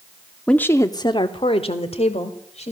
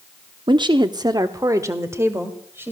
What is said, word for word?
When she had set our porridge on the table, she